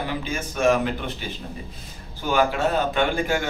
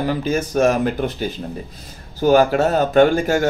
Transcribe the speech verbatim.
MMTS metro station అండి. So అక్కడ ప్రవళిక